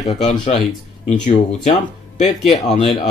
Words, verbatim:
Հայկական շահից, ինչի ուղղությամբ պետք է անել